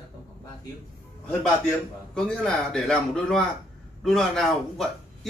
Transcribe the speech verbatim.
Tầm khoảng ba tiếng. Hơn ba tiếng. Vâng. Có nghĩa là để làm một đôi loa, đôi loa nào cũng vậy.